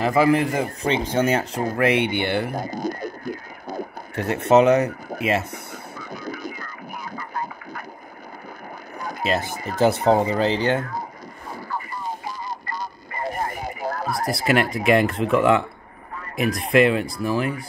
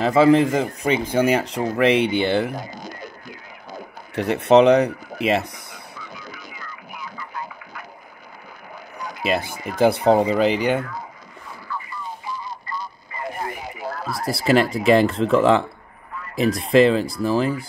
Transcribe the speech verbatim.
Now if I move the frequency on the actual radio, does it follow? Yes. Yes, it does follow the radio. Let's disconnect again because we've got that interference noise.